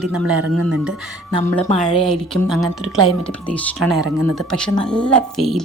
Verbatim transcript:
നമ്മൾ ഇറങ്ങുന്നുണ്ട്. നമ്മൾ മഴയായിരിക്കും അങ്ങനത്തെ ഒരു ക്ലൈമറ്റ് പ്രതീക്ഷിച്ചിട്ടാണ് ഇറങ്ങുന്നത്. പക്ഷെ നല്ല വെയിൽ